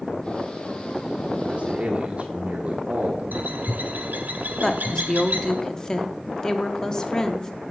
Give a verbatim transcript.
As the aliens were nearly all. But, as the old Duke had said, they were close friends.